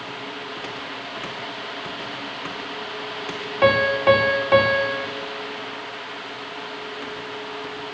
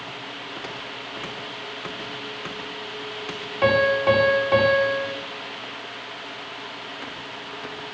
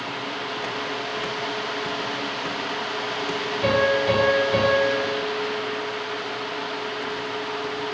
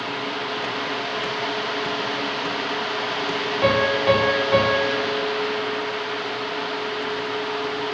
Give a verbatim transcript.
(no speech)